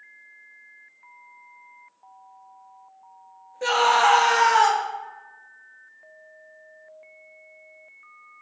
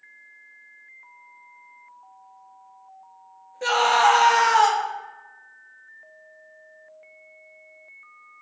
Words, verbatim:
No!